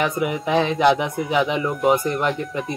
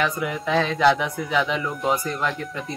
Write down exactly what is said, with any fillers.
प्रयास रहता है ज़्यादा से ज़्यादा लोग गौ सेवा के प्रति